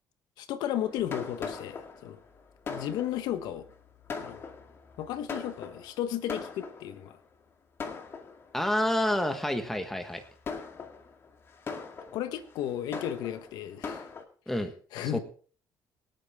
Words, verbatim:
人からモテる方法として、その自分の評価を、他の人の評価を人づてで聞くっていうのが。ああ、はいはいはいはい。これ結構影響力でかくて。うん。そ